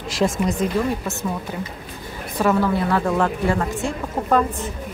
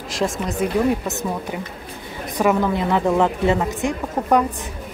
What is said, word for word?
Сейчас мы зайдем и посмотрим. Все равно мне надо лак для ногтей покупать.